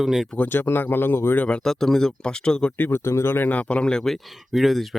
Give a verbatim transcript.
నేను కొంచెంసేపు నాకు మళ్ళీ ఇంకొక వీడియో పెడతా. తొమ్మిది ఫస్ట్ రోజు కొట్టి ఇప్పుడు తొమ్మిది రోజులు అయినా పొలం లేకపోయి వీడియో తీసి